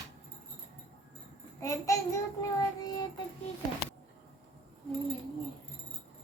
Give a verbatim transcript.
तक जूत नहीं हो रही है तो ठीक है।